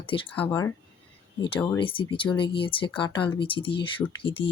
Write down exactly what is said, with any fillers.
রাতের খাবার। এটাও রেসিপি চলে গিয়েছে কাঁঠাল বিচি দিয়ে, শুটকি দিয়ে।